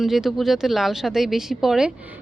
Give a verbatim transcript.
যেহেতু পূজাতে লাল সাদাই বেশি পরে